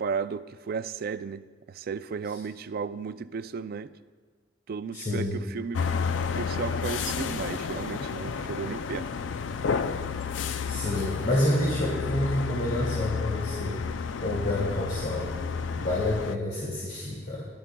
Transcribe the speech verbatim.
comparado ao que foi a série, né? A série foi realmente algo muito impressionante. Todo mundo espera que o Sim. filme fosse algo parecido, mas realmente não chegou nem perto. Sim. Mas eu deixo aqui uma recomendação pra você, ou uma recomendação. Vale a pena você assistir, cara.